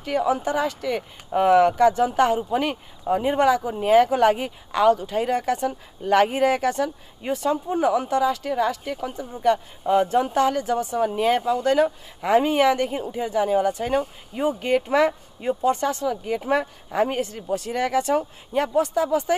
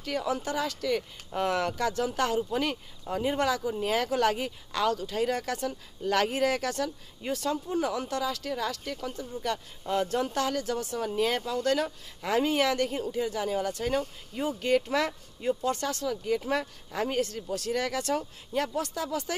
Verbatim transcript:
अन्तर्राष्ट्रिय का जनताहरू पनि निर्मलाको न्यायको लागि आवाज उठाइरहेका छन्, लागिरहेका छन्। यो सम्पूर्ण अन्तर्राष्ट्रिय राष्ट्रिय कञ्चनपुरका जनताहरूले जबसम्म न्याय पाउँदैन हामी यहाँदेखि उठेर जानेवाला छैनौँ। यो गेटमा, यो प्रशासन गेटमा हामी यसरी बसिरहेका छौँ। यहाँ बस्दा बस्दै